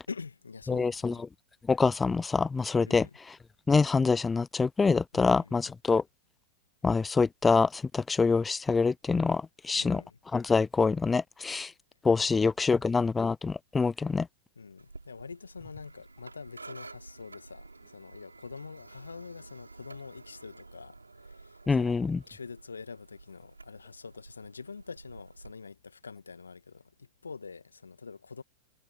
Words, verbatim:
いや、そう、で、その、お母さんもさ、まあ、それで、はいはい。ね、犯罪者になっちゃうくらいだったら、まあ、ずっと、まあ、そういった選択肢を用意してあげるっていうのは、一種の犯罪行為のね、防止、抑止力になるのかなとも思うけどね。うん、で割とそのなんかまた別の発想でさ、そのいや子供が母親がその子供を遺棄するとか、うんそのうん。中絶を選ぶ時のある発想として、その自分たちのその今言った負荷みたいなのもあるけど、一方でその例えば子供